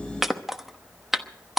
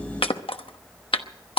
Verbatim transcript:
(no speech)